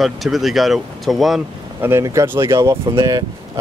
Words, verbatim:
I'd typically go to, to one and then gradually go off from there.